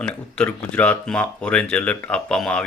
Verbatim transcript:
અને ઉત્તર ગુજરાતમાં ઓરેન્જ એલર્ટ આપવામાં આવ્યું